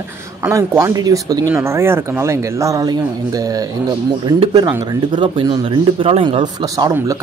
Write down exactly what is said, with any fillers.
ஆனால் குவான்டிட்டிஸ் பார்த்திங்கன்னா நிறையா இருக்கனால எங்கள் எல்லாராலையும் எங்கள் எங்கள் ரெண்டு பேர் நாங்கள் ரெண்டு பேர் தான் போயிருந்தோம். அந்த ரெண்டு பேரால் எங்களால் ஃபுல்லாக சாப்பிட முடியல.